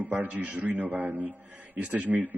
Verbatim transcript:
bardziej zrujnowani, jesteśmy